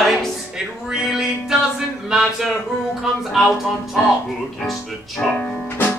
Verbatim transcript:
It really doesn't matter who comes out on top. Who gets the job?